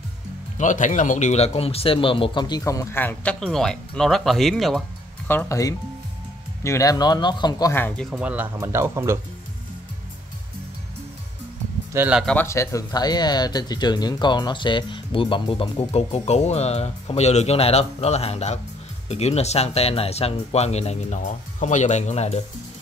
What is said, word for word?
Nói thẳng là một điều là con C M một không chín không hàng chất nước ngoài nó rất là hiếm nha bác, nó rất là hiếm. Như nãy em nói nó không có hàng chứ không phải là mình đấu không được. Nên là các bác sẽ thường thấy trên thị trường những con nó sẽ bụi bặm bụi bặm cũ cũ cũ cũ không bao giờ được chỗ này đâu. Đó là hàng đã kiểu là sang ten này, sang qua người này người nọ, không bao giờ bền chỗ này được.